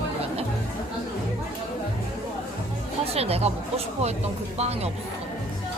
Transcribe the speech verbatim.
사실 내가 먹고 싶어 했던 그 빵이 없어.